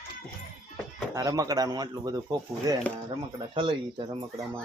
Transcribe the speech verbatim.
આ રમકડાનું આટલું બધું ખોખું છે અને રમકડા ઠલવી તો રમકડામાં